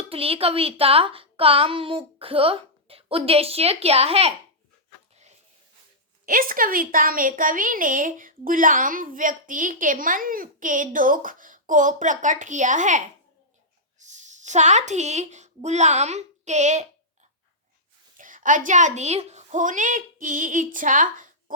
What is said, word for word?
पुतली कविता का मुख्य उद्देश्य क्या है? इस कविता में कवि ने गुलाम व्यक्ति के मन के दुख को प्रकट किया है। साथ ही गुलाम के आजादी होने की इच्छा